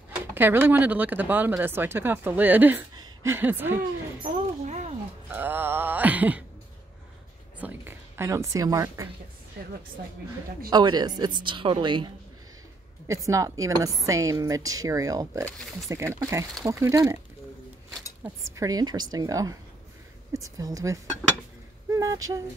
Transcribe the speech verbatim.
Okay, I really wanted to look at the bottom of this, so I took off the lid. It's like, oh wow! Uh, it's like I don't see a mark. It looks like reproduction. Oh, it is. It's totally. It's not even the same material, but I was thinking, okay, well, who done it? That's pretty interesting, though. It's filled with matches.